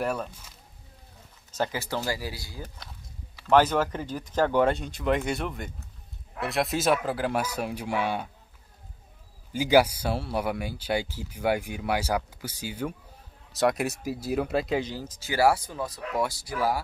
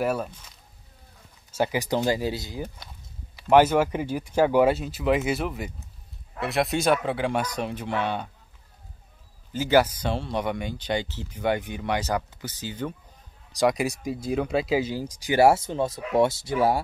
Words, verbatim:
dela essa questão da energia, mas eu acredito que agora a gente vai resolver. Eu já fiz a programação de uma ligação novamente, a equipe vai vir o mais rápido possível, só que eles pediram para que a gente tirasse o nosso poste de lá